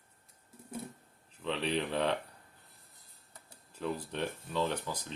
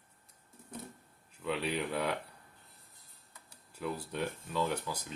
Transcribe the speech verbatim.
Je vais lire la clause de non-responsabilité.